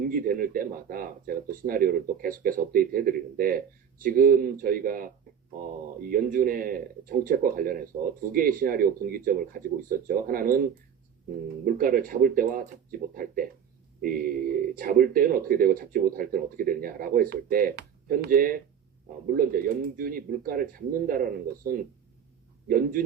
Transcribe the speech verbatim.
공지되는 때마다 제가 또 시나리오를 또 계속해서 업데이트 해드리는데, 지금 저희가 어, 이 연준의 정책과 관련해서 두 개의 시나리오 분기점을 가지고 있었죠. 하나는 음, 물가를 잡을 때와 잡지 못할 때, 이 잡을 때는 어떻게 되고 잡지 못할 때는 어떻게 되느냐라고 했을 때, 현재 어, 물론 이제 연준이 물가를 잡는다라는 것은 연준